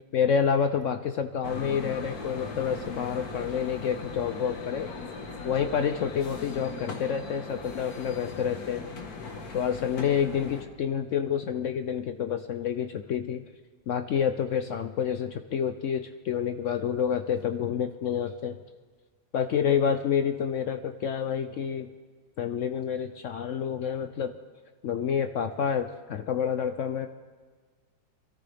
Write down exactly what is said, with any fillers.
मेरे अलावा तो बाकी सब गांव में ही रह रहे, कोई मतलब ऐसे बाहर पढ़ने नहीं गया कि जॉब वॉब करें, वहीं पर ही छोटी मोटी जॉब करते रहते हैं, सब मतलब अपना व्यस्त रहते हैं। तो आज संडे एक दिन की छुट्टी मिलती है उनको, संडे के दिन की, तो बस संडे की छुट्टी थी। बाकी या तो फिर शाम को जैसे छुट्टी होती है, छुट्टी होने के बाद वो लोग आते हैं तब घूमने फिरने जाते हैं। बाकी रही बात मेरी, तो मेरा तो क्या है भाई कि फैमिली में मेरे चार लोग हैं, मतलब मम्मी है, पापा है, घर का बड़ा लड़का मैं।